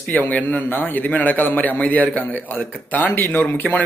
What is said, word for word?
SP அவங்க என்னன்னா எதுவுமே நடக்காத மாதிரி அமைதியா இருக்காங்க. அதுக்கு தாண்டி இன்னொரு முக்கியமான